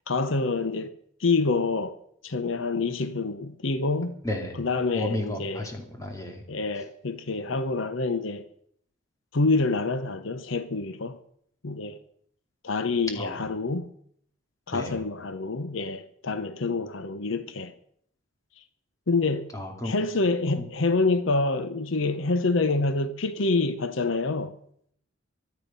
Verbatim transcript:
가서 인제 뛰고 처음에 한 이십 분 뛰고 네. 그다음에 워밍업 인제 하시는구나. 예. 예 그렇게 하고 나서 인제 부위를 나눠서 하죠. 세 부위로. 인제 다리 어. 하루, 가슴 네. 하루, 예 그다음에 등 하루 이렇게. 근데 아 그럼 헬스 해 해 보니까 이쪽에 헬스장에 가서 피티 받잖아요.